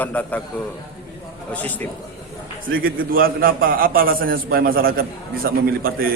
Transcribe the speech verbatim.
data ke sistem. Sedikit kedua, kenapa apa alasannya supaya masyarakat bisa memilih partai